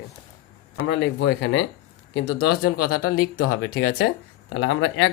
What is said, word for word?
আমরা লিখবো এখানে, কিন্তু দশ জন কথাটা লিখতে হবে, ঠিক আছে? তাহলে আমরা এক